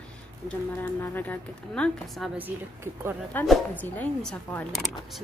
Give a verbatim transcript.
መጀመሪያ እናረጋግጥና ከዛ በዚህ ልክ ይቆረጣል እዚህ ላይ እንሰፋዋለን ማለት ነው